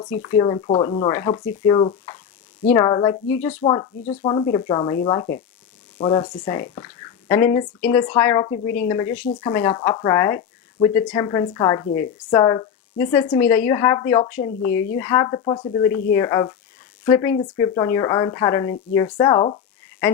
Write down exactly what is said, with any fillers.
you feel important, or it helps you feel, you know, like you just want you just want a bit of drama. You like it. What else to say? And in this in this higher octave reading, the Magician is coming up upright with the Temperance card here. So this says to me that you have the option here. You have the possibility here of flipping the script on your own pattern yourself